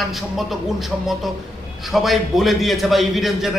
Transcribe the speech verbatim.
মানসম্মত গুণসম্মত সবাই বলে দিয়েছে বা এভিডেন্স